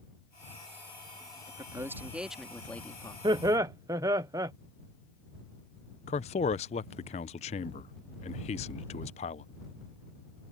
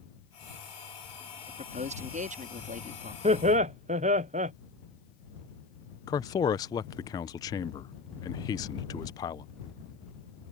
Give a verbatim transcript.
A proposed engagement with Lady Paul. Carthoris left the council chamber and hastened to his pilot.